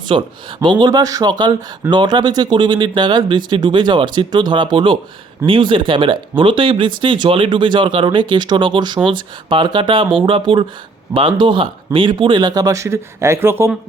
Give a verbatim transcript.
মঙ্গলবার সকাল নটা বেজে কুড়ি মিনিট নাগাদ ব্রিজটি ডুবে যাওয়ার চিত্র ধরা পড়ল নিউজের ক্যামেরায়। মূলত এই ব্রিজটি জলে ডুবে যাওয়ার কারণে কেষ্টনগর, সোঁজ, পারকাটা, মহুরাপুর, বান্দোহা, মিরপুর এলাকাবাসীর একরকম